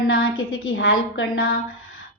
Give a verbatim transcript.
करना, किसी की हेल्प करना,